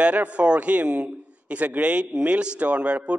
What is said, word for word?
Better for him if a great millstone were put